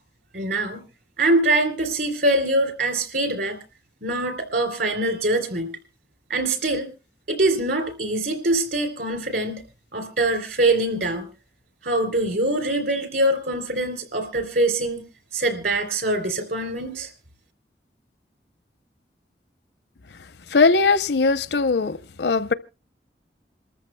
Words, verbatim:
And now I am trying to see failure as feedback, not a final judgment. And still, it is not easy to stay confident after failing down. How do you rebuild your confidence after facing setbacks or disappointments? Failures used to uh,